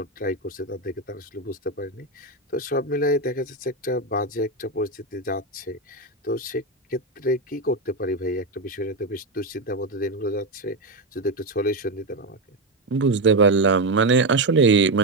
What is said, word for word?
Try করছে তাদেরকে তারা আসলে বুঝতে পারেনি। তো সব মিলায়ে দেখা যাচ্ছে একটা বাজে একটা পরিস্থিতি যাচ্ছে। তো সেক্ষেত্রে কি করতে পারি ভাই? একটা বিষয় নিয়ে তো বেশ দুশ্চিন্তার মধ্যে দিনগুলো যাচ্ছে। যদি একটু সলিউশন দিতেন আমাকে। বুঝতে পারলাম। মানে আসলেই মা